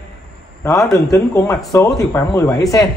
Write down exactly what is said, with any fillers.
Đó, đường kính của mặt số thì khoảng mười bảy xăng ti mét.